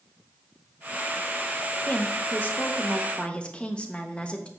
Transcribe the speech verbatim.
Him, who is spoken of by his kinsmen as a